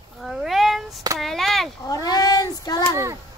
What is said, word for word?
Orange color. Orange color.